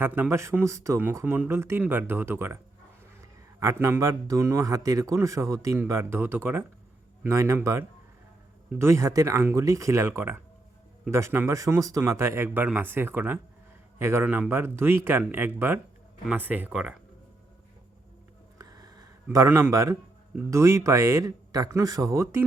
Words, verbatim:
সাত নাম্বার সমস্ত মুখমণ্ডল তিনবার ধৌত করা। আট নাম্বার দুনো হাতের কোণ সহ তিনবার ধৌত করা। নয় নাম্বার দুই হাতের আঙ্গুলি খিলাল করা। দশ নাম্বার সমস্ত মাথা একবার মাসেহ করা। এগারো নাম্বার দুই কান একবার মাসেহ করা। বারো নাম্বার দুই পায়ের টাকনু সহ তিন